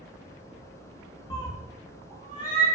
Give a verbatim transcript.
(no speech)